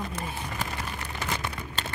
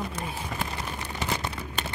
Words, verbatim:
Lovely.